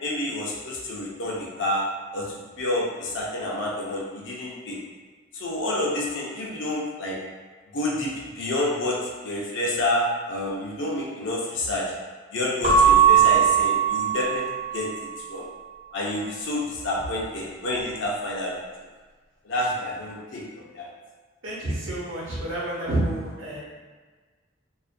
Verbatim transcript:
Maybe he was supposed to return the car or to pay up a certain amount of money. He didn't pay. So all of these things, if you don't like go deep beyond what your influencer, um, you don't make enough research beyond what your influencer is saying, you will definitely get it wrong, and you'll be so disappointed when you later find out. That's what I don't take from that. Thank you so much for that wonderful uh,